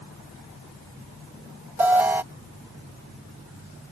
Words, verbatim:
(no speech)